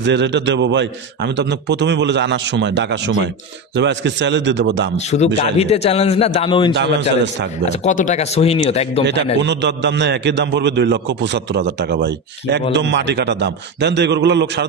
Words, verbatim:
যে রেটে দেবো ভাই, আমি তো আপনাকে প্রথমেই বলে যে আনার সময় ডাকার সময় যে ভাই আজকে চ্যালেঞ্জ দিয়ে দেবো দাম, শুধু গাভীতে চ্যালেঞ্জ না দামেও ইনশাআল্লাহ চ্যালেঞ্জ থাকবে। আচ্ছা কত টাকা সহি নিয়ত একদম? এটা কোনো দরদাম নেই, একই দাম পড়বে দুই লক্ষ পঁচাত্তর হাজার টাকা ভাই, একদম মাটি কাটা দাম। দেন তো এগুলো লোক